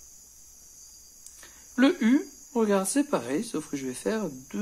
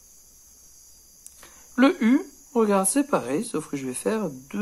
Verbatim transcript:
Le U, regarde, c'est pareil, sauf que je vais faire deux